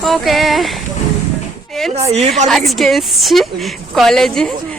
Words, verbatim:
ওকে আজকে এসছি কলেজে